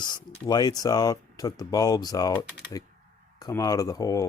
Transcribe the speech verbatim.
lights out, took the bulbs out. They come out of the hole